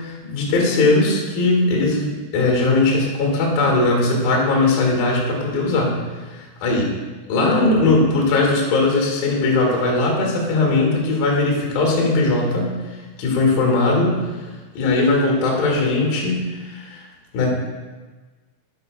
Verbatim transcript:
de terceiros que eles é, geralmente é contratado, né? Você paga uma mensalidade para poder usar. Aí, lá no, no- por trás dos panos, esse C N P J vai lá para essa ferramenta que vai verificar o C N P J que foi informado, e aí vai voltar para a gente, né?